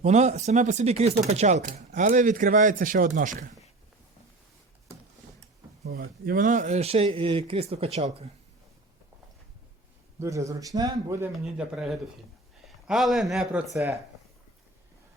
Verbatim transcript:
Воно саме по собі крісло-качалка, але відкривається ще одножка. От. І воно ще й крісло-качалка. Дуже зручне, буде мені для перегляду фільму. Але не про це.